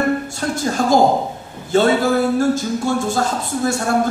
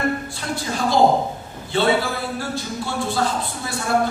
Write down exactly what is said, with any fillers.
설치하고 여의도에 있는 증권조사 합숙의 사람들